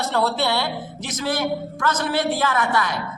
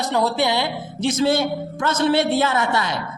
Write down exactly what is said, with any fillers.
प्रश्न होते हैं जिसमें प्रश्न में दिया रहता है